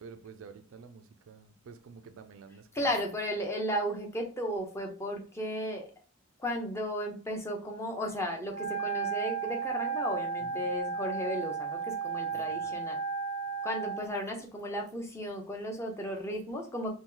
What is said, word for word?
Pero pues ya ahorita la música, pues como que también la han mezclado. Claro, pero el, el auge que tuvo fue porque cuando empezó como, o sea, lo que se conoce de, de Carranga obviamente es Jorge Velosa, ¿no? Que es como el tradicional. Cuando empezaron a hacer como la fusión con los otros ritmos, como